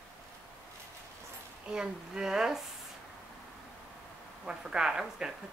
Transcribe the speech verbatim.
And this, oh, I forgot. I was going to put